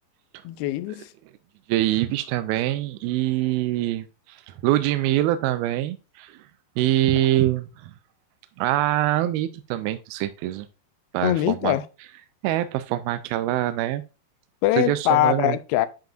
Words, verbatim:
D J Ives. D J Ives também e Ludmilla também e a Anitta também, com certeza, para Anitta. formar, é, para formar aquela, né, trilha sonora. Prepara que a